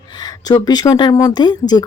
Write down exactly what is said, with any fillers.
চব্বিশ ঘন্টার মধ্যে যে